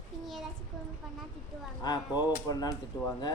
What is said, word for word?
நீ ஏதாச்சும் கோவம் பண்ணா திட்டுவாங்க. ஆ கோவம் பண்ணாலும் திட்டுவாங்க.